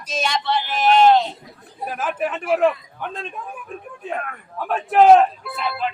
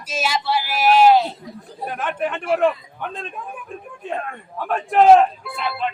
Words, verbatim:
இந்த நாட்டை ஆண்டு வரும் மன்னனுக்கு அமைச்சர்